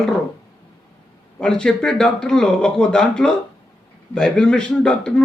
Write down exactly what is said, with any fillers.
వాళ్ళు చెప్పే డాక్టర్లో ఒక్కో దాంట్లో బైబిల్ మిషన్ డాక్టర్